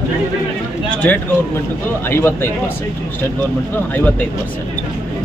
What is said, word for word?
state ಗೌರ್ಮೆಂಟ್ಗೂ ಐವತ್ತೈದು percent state ಗೌರ್ಮೆಂಟ್ಗೂ ಐವತ್ತೈದು percent